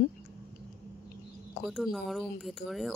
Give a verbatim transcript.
কত নরম ভেতরে,